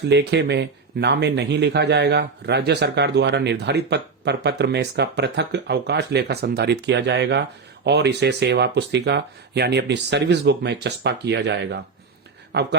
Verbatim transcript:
लेखे में नाम में नहीं लिखा जाएगा। राज्य सरकार द्वारा निर्धारित प्रपत्र में इसका पृथक अवकाश लेखा संधारित किया जाएगा और इसे सेवा पुस्तिका यानी अपनी सर्विस बुक में चस्पा किया जाएगा। अब